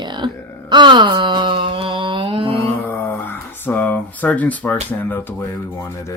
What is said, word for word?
Yeah. yeah. Aww. Uh, so Sergeant Sparks ended out the way we wanted it.